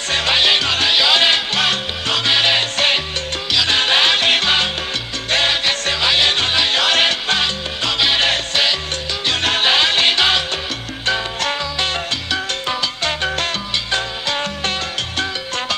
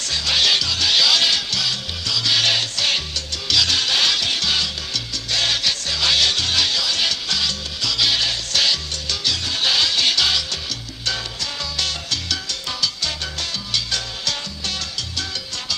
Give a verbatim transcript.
(no speech)